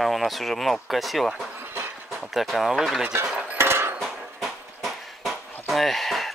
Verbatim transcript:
А у нас уже много косило. Вот так она выглядит. Вот,